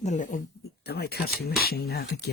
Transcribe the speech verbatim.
the little die cutting machine out again.